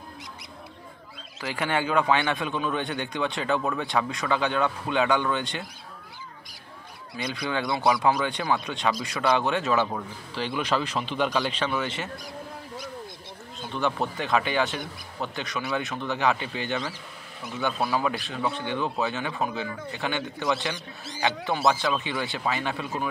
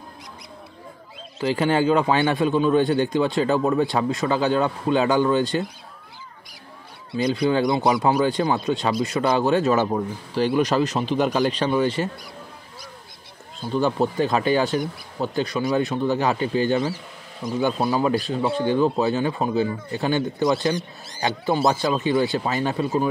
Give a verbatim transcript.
তো এখানে এক জোড়া পাইনঅ্যাপেল কনু রয়েছে, দেখতে পাচ্ছ, এটাও পড়বে ছাব্বিশশো টাকা জোড়া। ফুল অ্যাডাল্ট রয়েছে, মেল ফিমেল একদম কনফার্ম রয়েছে, মাত্র ছাব্বিশশো টাকা করে জোড়া পড়বে। তো এগুলো সবই সন্তুদার কালেকশান রয়েছে। সন্তুদা প্রত্যেক হাটেই আসে, প্রত্যেক শনিবারই সন্তুদাকে হাটে পেয়ে যাবেন। সন্তুদার ফোন নাম্বার ডিসক্রিপশন বক্সে দিয়ে দেবো, প্রয়োজনে ফোন করে নেবেন। এখানে দেখতে পাচ্ছেন একদম বাচ্চা পাখি রয়েছে, পাইনঅ্যাপেল কোনো